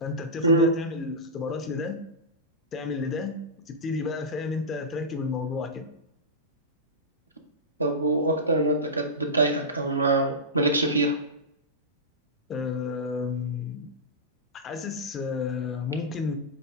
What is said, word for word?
فانت بتاخد بقى تعمل اختبارات لده، تعمل لده، وتبتدي بقى فاهم انت تركب الموضوع كده. طب واكتر مادة كانت بتضايقك او ما مالكش فيها؟ أم، حاسس أه، ممكن